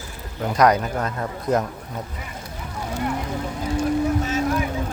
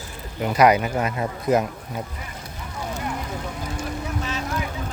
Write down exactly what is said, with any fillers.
เบิ่งถ่ายนะครับเครื่องนะครับ